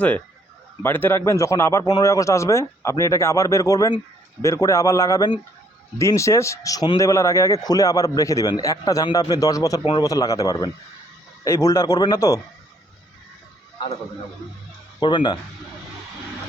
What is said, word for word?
আছে বাড়িতে রাখবেন। যখন আবার পনেরোই আগস্ট আসবে আপনি এটাকে আবার বের করবেন, বের করে আবার লাগাবেন। দিন শেষ সন্ধেবেলার আগে আগে খুলে আবার রেখে দেবেন। একটা ঝান্ডা আপনি দশ বছর পনেরো বছর লাগাতে পারবেন। এই ভুলটা আর করবেন না তো? আর করবেন না, করবেন না।